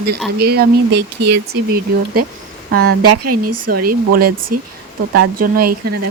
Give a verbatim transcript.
আগে আমি দেখিয়েছি ভিডিওতে, দেখাইনি, সরি বলেছি, তো তার জন্য এইখানে